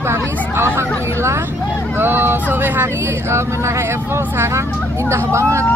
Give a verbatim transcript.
Paris, alhamdulillah uh, sore hari uh, Menara Eiffel sekarang indah banget.